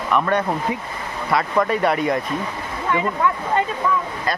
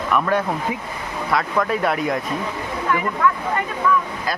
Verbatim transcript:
আমরা এখন ঠিক থার্ড পার্টেই দাঁড়িয়ে আছি। দেখুন